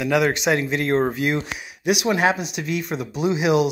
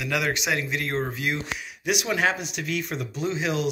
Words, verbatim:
Another exciting video review. This one happens to be for the Blue Hills